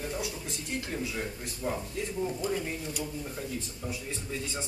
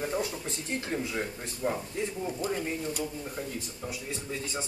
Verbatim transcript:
Для того, чтобы посетителям же, то есть вам, здесь было более-менее удобно находиться, потому что если бы здесь